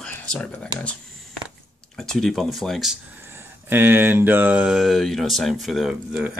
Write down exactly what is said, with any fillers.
Sorry about that, guys. Too deep on the flanks. And, uh, you know, same for the, the